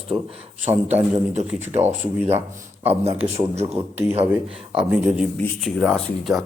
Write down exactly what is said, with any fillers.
সন্তানজনিত কিছুটা অসুবিধা আপনাকে সহ্য করতেই হবে। আপনি যদি বৃশ্চিক রাশির